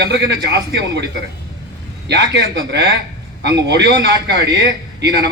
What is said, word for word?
ಜನರಿಗಿನ್ನ ಜಾಸ್ತಿ ಅವನು ಹೊಡಿತಾರೆ. ಯಾಕೆ ಅಂತಂದ್ರೆ ಹಂಗ ಹೊಡೆಯೋ ನಾಟಕ ಆಡಿ ಈ ನನ್ನ